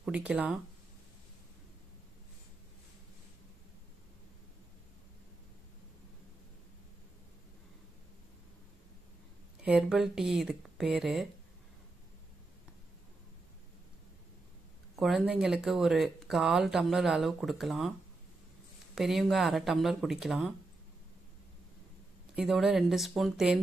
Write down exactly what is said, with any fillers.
பிடிக்கலாம். Herbal tea இதுக்கு பேர். குழந்தைங்களுக்கு ஒரு கால் டம்ளர் அளவு கொடுக்கலாம், பெரியவங்க அரை டம்ளர் குடிக்கலாம். இதோட ரெண்டு ஸ்பூன் தேன்